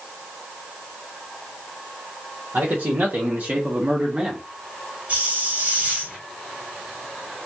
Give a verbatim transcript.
I could see nothing in the shape of a murdered man.